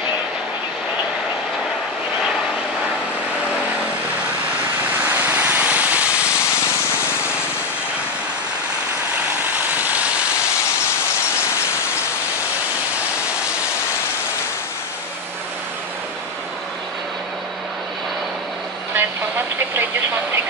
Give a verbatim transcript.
nine four one, speed reduce one six